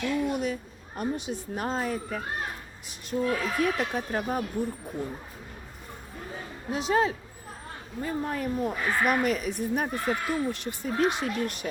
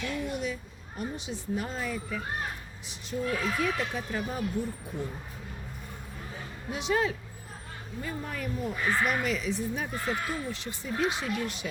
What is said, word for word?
чули, а може знаєте, що є така трава буркун. На жаль, ми маємо з вами зізнатися в тому, що все більше і більше